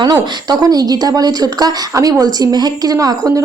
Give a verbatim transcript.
জানো। তখন গীতা বলে ছোটকা আমি বলছি মেহেককে যেন এখন যেন